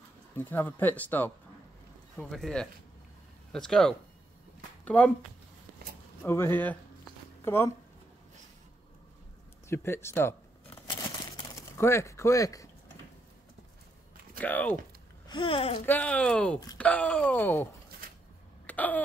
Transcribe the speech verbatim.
You can have a pit stop over here. Let's go. Come on. Over here. Come on. It's your pit stop. Quick, quick. Go. Go. Go. Go.